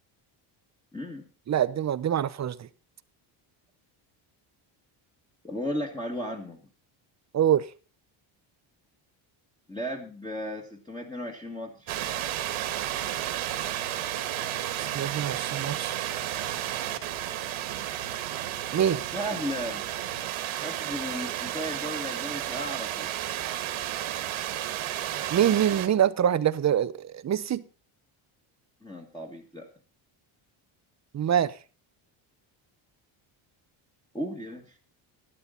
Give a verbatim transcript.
امم لا دي ما دي ما اعرفهاش دي. طب اقول لك معلومه عنه. قول. لعب آه، ستمية واتنين وعشرين ماتش. ستمية واتنين وعشرين ماتش. مين؟ سهله. حد من بتوع الدوري الاسباني مش هيعرف. مين مين مين اكتر واحد لعب في دوري؟ ميسي. آه، تعبيط لا. مال. قول يا باشا.